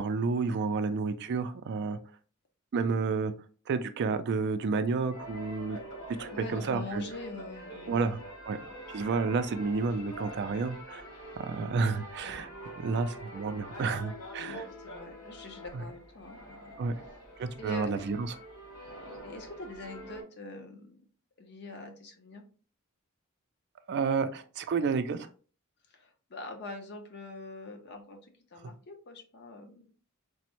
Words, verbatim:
avoir l'eau, ils vont avoir la nourriture, heu, même, heu, tu sais du ca de du manioc ou des trucs bêtes Ouais, comme ça, à alors que manger, heu voilà, ouais. Puis voilà, là, c'est le minimum, mais quand tu as rien, heu, là, c'est encore moins bien. C'est vrai, je suis je suis d'accord Ouais. avec toi, hein, Ouais. Là, tu heu peux et avoir de heu, la est-ce violence. et est-ce que tu as des anecdotes, hem, liées à tes souvenirs? Heu, c'est quoi une anecdote? Bah, par exemple, heu, un un truc qui t'a marqué quoi, je sais pas, heu